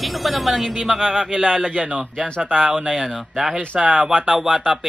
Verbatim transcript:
Sino ba naman ang hindi makakakilala dyan, no? Dyan sa tao na yan, no? Dahil sa Wata Wata